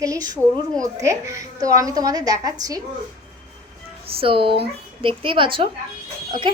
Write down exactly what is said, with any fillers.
সরুর মধ্যে। তো আমি তোমাদের দেখাচ্ছি। সো দেখতেই পাচ্ছ। ওকে,